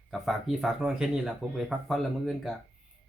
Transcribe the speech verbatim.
กับฝากพี่ฝากน้องแค่นี้แหละผมไปพักผ่อนแล้วมื้ออื่นก็